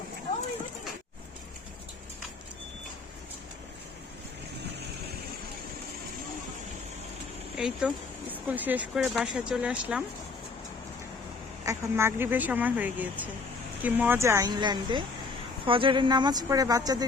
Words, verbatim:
এই তো স্কুল শেষ করে বাসায় চলে আসলাম। এখন মাগরিবের সময় হয়ে গিয়েছে। কি মজা ইংল্যান্ডে, ফজরের নামাজ পড়ে বাচ্চাদের